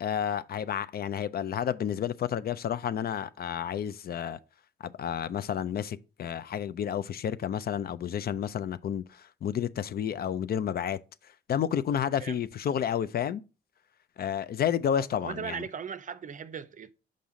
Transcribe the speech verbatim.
آه هيبقى يعني هيبقى الهدف بالنسبه لي الفتره الجايه بصراحه ان انا آه عايز آه ابقى مثلا ماسك آه حاجه كبيره قوي في الشركه مثلا، او بوزيشن مثلا اكون مدير التسويق او مدير المبيعات. ده ممكن يكون هدفي في شغلي قوي، فاهم؟ آه زائد الجواز هو طبعا انت باين عليك يعني. عموما حد بيحب يت-